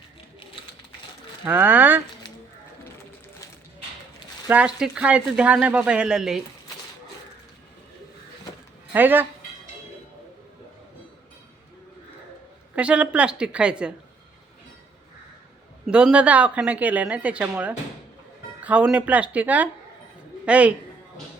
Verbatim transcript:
हा प्लास्टिक खायचं ध्यान आहे बाबा ह्याला लई आहे का कशाला प्लास्टिक खायचं दोनदा दवाखाना केला ना त्याच्यामुळं खाऊ नये प्लास्टिक हा ऐ